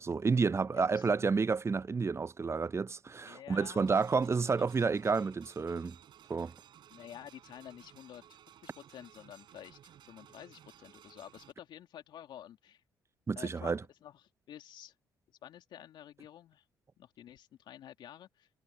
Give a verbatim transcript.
So, Indien, hab, äh, Apple hat ja mega viel nach Indien ausgelagert jetzt. Und wenn es von da kommt, ist es halt auch wieder egal mit den Zöllen. So. Naja, die zahlen dann nicht hundertfünfzig Prozent, sondern vielleicht fünfunddreißig Prozent oder so. Aber es wird auf jeden Fall teurer. Und mit äh, Sicherheit. Ist noch bis, bis wann ist der an der Regierung? Noch die nächsten dreieinhalb Jahre.